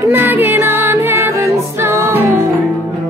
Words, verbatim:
knocking on heaven's door.